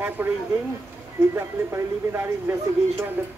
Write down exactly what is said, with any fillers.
Operating with the preliminary investigation that